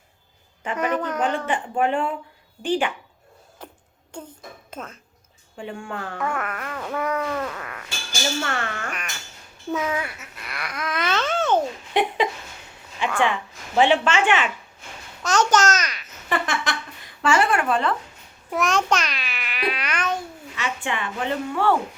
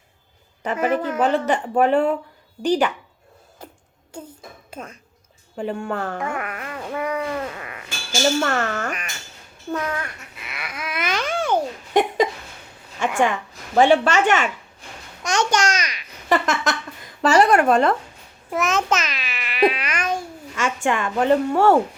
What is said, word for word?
তারপরে কি বলো বলো দিদা, বলো মা, বলো মা। আচ্ছা বলো বাজার, ভালো করে বলো। আচ্ছা বলো মৌ।